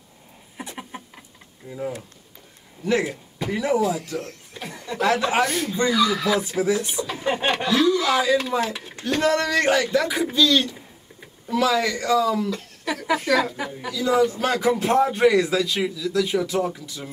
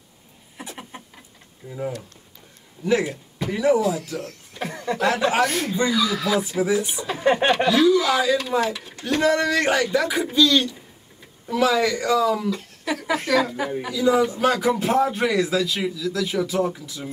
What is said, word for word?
You know, nigga, you know what, Doug? I, I didn't bring you the bus for this. You are in my, you know what I mean? Like, that could be my, um, you know, my compadres that, you, that you're talking to.